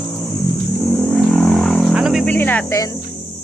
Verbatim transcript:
Ano bibilhin natin?